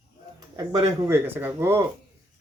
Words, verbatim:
একবারে শুকিয়ে গেছে কাকু।